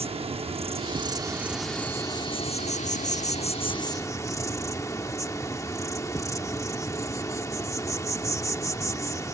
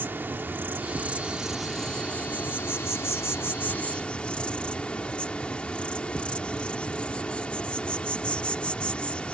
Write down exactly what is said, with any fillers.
(no speech)